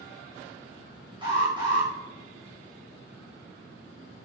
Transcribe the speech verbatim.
(no speech)